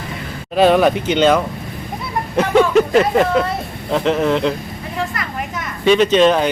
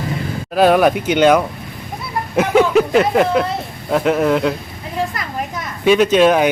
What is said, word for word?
ได้แล้วแหละพี่กินแล้วไม่ใช่มาบอกหนูได้เลยอันนี้เขาสั่งไว้จ้ะพี่ไปเจอไอ้